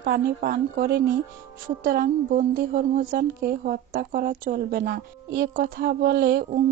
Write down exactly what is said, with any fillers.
পানি পান করেনি, সুতরাং বন্দী হরমুজানকে হত্যা করা চলবে না। এ কথা বলে